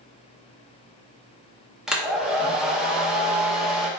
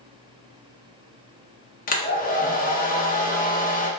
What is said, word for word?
(no speech)